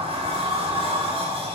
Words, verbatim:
(no speech)